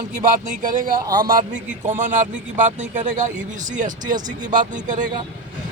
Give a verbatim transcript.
की बात नहीं करेगा, आम आदमी की, कॉमन आदमी की बात नहीं करेगा, ईबीसी एसटी एससी की बात नहीं करेगा।